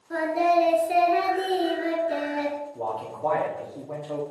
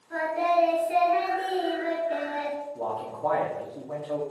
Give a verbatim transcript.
Walking quietly, he went over